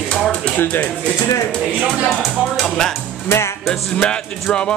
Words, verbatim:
What's your name? What's your name? I'm Matt. Matt. This is Matt the drummer.